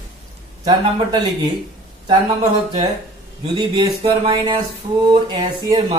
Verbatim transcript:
চার নম্বরটা লিখি। চার নম্বর হচ্ছে যদি B square minus four AC এর